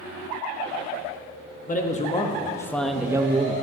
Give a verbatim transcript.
But it was remarkable to find a young woman